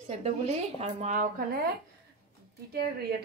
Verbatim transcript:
সেদ্ধগুলি আর মা ওখানে পিঠের